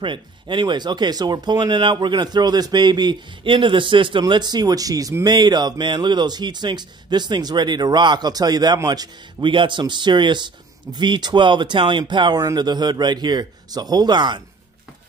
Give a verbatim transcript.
print. Anyways, okay, so we're pulling it out. We're going to throw this baby into the system. Let's see what she's made of, man. Look at those heat sinks. This thing's ready to rock, I'll tell you that much. We got some serious V twelve Italian power under the hood right here. So hold on.